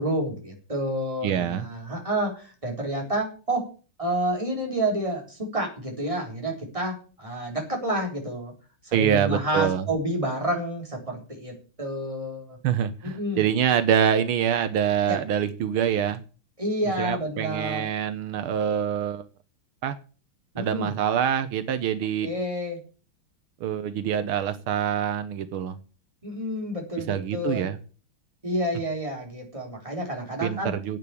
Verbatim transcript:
burung gitu. Iya. Nah heeh, dan ternyata, oh, eee, ini dia dia suka gitu ya, akhirnya kita, eee, deketlah gitu, sering Iya, ngebahas betul. hobi bareng seperti itu. Mhm. Jadinya ada ini ya, ada Ya. dalih juga ya. Iya, Misalnya bener. pengen, eee, apa, ada Mhm. masalah kita jadi Oke. eee, jadi ada alasan gitu loh. Mhm, betul Bisa gitu betul. ya. Iya iya iya, gitu. Makanya kadang-kadang kan Pinter ju